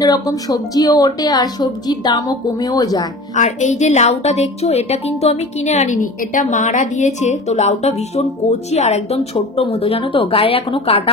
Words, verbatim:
রকম সবজিও ওঠে আর সবজির দামও কমেও যায়। আর এই যে লাউটা দেখছো, এটা কিন্তু আমি কিনে আনিনি, এটা মারা দিয়েছে। তো লাউটা ভীষণ কচি আর একদম ছোট্ট মতো, জানো তো, গায়ে এখনো কাটা